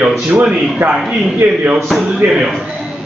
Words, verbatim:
请问你感应电流是不是电流？